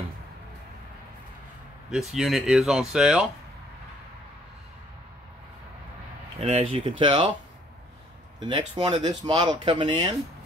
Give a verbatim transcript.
This unit is on sale. And as you can tell, the next one of this model coming in